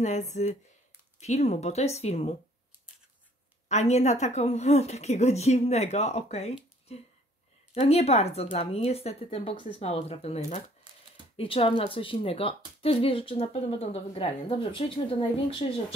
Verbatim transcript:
z filmu, bo to jest filmu, a nie na taką, takiego dziwnego, ok. No nie bardzo dla mnie, niestety ten boks jest mało trafiony jednak. Liczyłam na coś innego. Te dwie rzeczy na pewno będą do wygrania. Dobrze, przejdźmy do największej rzeczy.